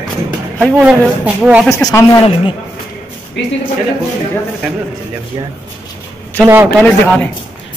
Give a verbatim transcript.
अभी वो वो ऑफिस के सामने वाला लेंगे। चलो टॉयलेट दिखा दें।